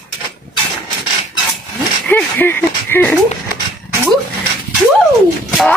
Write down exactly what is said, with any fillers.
Woo! Woo!